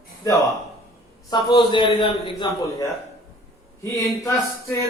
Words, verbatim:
দেওয়া। Suppose there is an example here. He entrusted